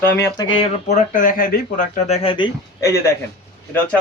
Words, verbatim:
তো আমি আপনাকে এর প্রোডাক্টটা দেখাই দিই প্রোডাক্টটা দেখাই দিই এই যে দেখেন এটা হচ্ছে